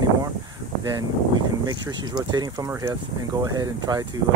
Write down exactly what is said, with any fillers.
anymore, then we can make sure she's rotating from her hips and go ahead and try to